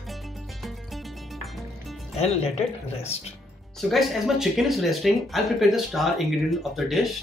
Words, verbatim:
and let it rest. So guys, as my chicken is resting, I'll prepare the star ingredient of the dish.